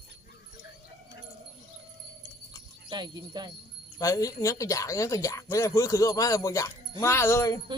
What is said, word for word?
ไก่กินไก่ไปยังก็อยากยังก็อยากไม่ได้พื้นคือออกมาแต่บ่อยากมาเลย